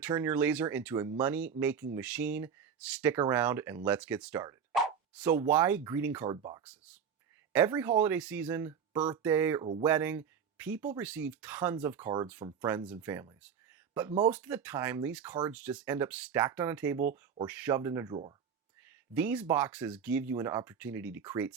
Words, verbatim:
turn your laser into a money-making machine. Stick around and let's get started. So why greeting card boxes? Every holiday season, birthday, or wedding, people receive tons of cards from friends and families. But most of the time, these cards just end up stacked on a table or shoved in a drawer. These boxes give you an opportunity to create